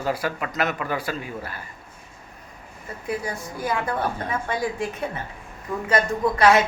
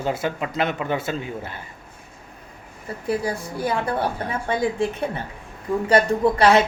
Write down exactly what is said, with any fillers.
प्रदर्शन पटना में प्रदर्शन भी हो रहा है। तो तेजस्वी यादव अपना पहले देखे ना कि उनका दुगो काहे